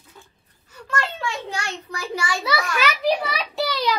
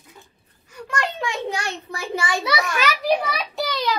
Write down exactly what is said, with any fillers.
My my knife, my knife. Look, happy birthday.